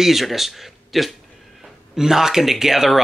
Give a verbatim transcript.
These are just, just knocking together